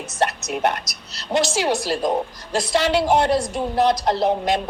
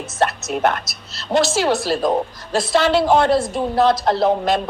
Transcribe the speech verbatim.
exactly that. More seriously though, the standing orders do not allow members